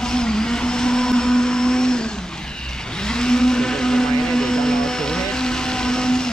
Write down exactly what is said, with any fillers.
(no speech)